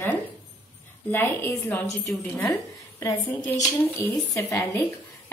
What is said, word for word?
lie is longitudinal, presentation is cephalic,